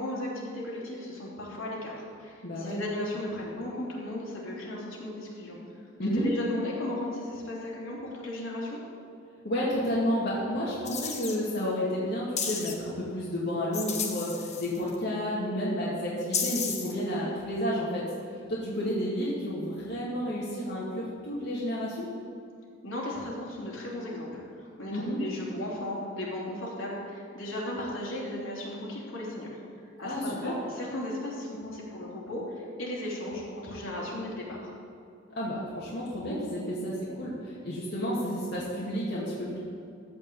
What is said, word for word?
grandes activités collectives se sentent parfois à l'écart. Bah Si les ouais. animations ne prennent pas en compte tout le monde, ça peut créer un sentiment d'exclusion. Tu t'es Mmh. déjà demandé comment rendre ces espaces accueillants pour toutes les générations? Ouais, totalement. Bah, moi, je penserais que ça aurait été bien, tu sais, de mettre un peu plus de bancs à l'ombre, des coins calmes ou même, bah, des activités, mais qui conviennent à tous les âges, en fait. Toi, tu connais des villes qui ont vraiment réussi à inclure toutes les générations? Nantes et Strasbourg sont de très bons exemples. On y trouve Mmh. des jeux pour enfants, des bancs confortables, des jardins partagés et des animations tranquilles pour les seniors. À Ah super! Strasbourg, certains espaces sont pensés pour le repos et les échanges entre générations dès le départ. Ah bah, franchement, trop bien qu'ils aient fait ça, c'est cool. Et justement, ces espaces publics un petit peu